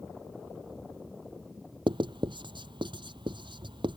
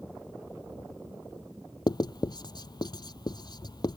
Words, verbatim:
(no speech)